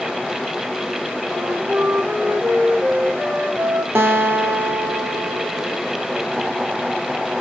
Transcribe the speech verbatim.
(no speech)